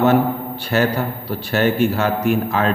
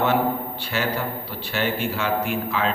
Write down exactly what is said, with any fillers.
छः था तो छः की घात तीन आठ